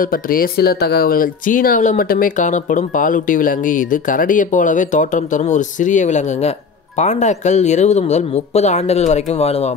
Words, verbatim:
பற்றிய சில தகவல்கள். சீனாவில் மட்டுமே காணப்படும் பாலூட்டி விலங்கு இது. கரடியை போலவே தோற்றம் தரும் ஒரு சிறிய விலங்குங்க. பாண்டாக்கள் இருபது முதல் முப்பது ஆண்டுகள் வரைக்கும் வாழுவாம்.